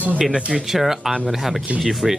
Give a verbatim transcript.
In the future, I'm gonna have a kimchi fridge.